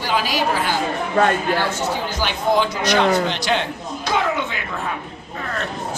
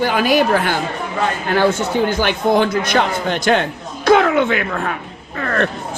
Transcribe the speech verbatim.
on Abraham, right? And I was just doing his like four hundred shots uh, per turn. Gotta love Abraham. Uh,